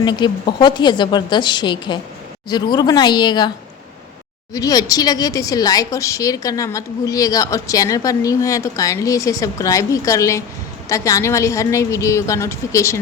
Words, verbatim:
करने के लिए बहुत ही ज़बरदस्त शेक है, ज़रूर बनाइएगा। वीडियो अच्छी लगे तो इसे लाइक और शेयर करना मत भूलिएगा, और चैनल पर न्यू हैं तो काइंडली इसे सब्सक्राइब भी कर लें ताकि आने वाली हर नई वीडियो का नोटिफिकेशन